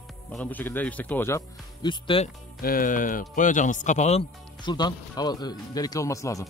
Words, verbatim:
Bakın bu şekilde yüksekte olacak. Üstte e, koyacağınız kapağın şuradan hava e, delikli olması lazım.